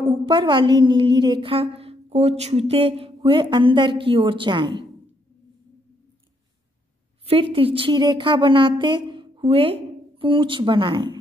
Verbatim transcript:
ऊपर वाली नीली रेखा को छूते हुए अंदर की ओर जाएं। फिर तिरछी रेखा बनाते हुए पूंछ बनाएं।